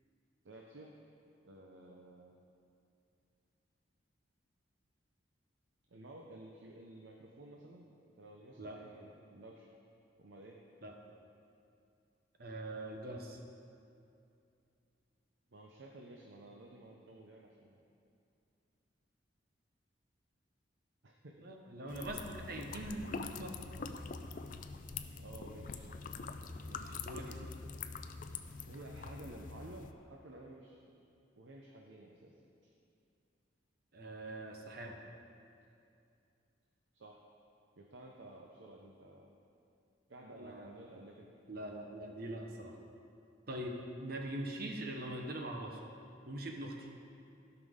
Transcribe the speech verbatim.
Réaction? Euh, الماو الكيو... الميكروفون مثلا، عشان لو دوست لا ما ضربش. امال ايه؟ لا. آه الجرس. ما هو مش هيفضل ماشي، ما انا لازم اضربه جامد عشان. لا لو لمسته كده يمين صح. اه ماشي. قول. هي الحاجة اللي بتعيط حتى لو هي مش، وهي مش حزينة اساسا. آه السحاب. صح. جبتها انت بسرعة دي، انت قاعد لا عندنا قبل كده. لا لا لا دي لا الصراحة. طيب ما بيمشيش غير لما يتضرب على راسه، ومش ابن اختي.